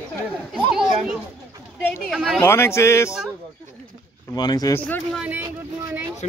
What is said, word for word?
Morning sis. Good morning sis. Good morning. Good morning.